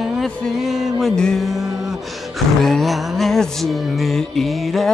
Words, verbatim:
振られずにいれ